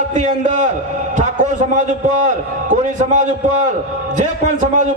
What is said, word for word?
અંદર ઠાકોર સમાજ ઉપર, કોળી સમાજ ઉપર, જે પણ સમાજ